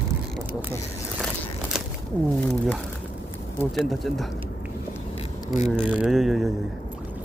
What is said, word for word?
우야, 오 짠다 짠다. 우야야야야야야야.